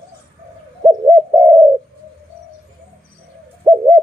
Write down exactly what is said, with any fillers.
(no speech)